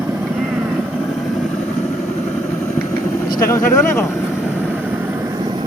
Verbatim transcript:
টাকা ছাড়বে না এখন?